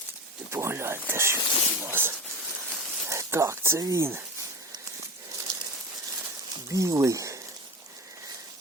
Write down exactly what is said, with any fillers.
І погляньте, що тут у нас. Так, це він. Білий.